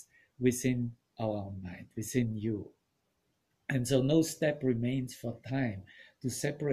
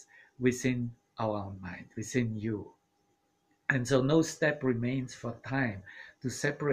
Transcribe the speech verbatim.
within our mind, within you. And so no step remains for time to separate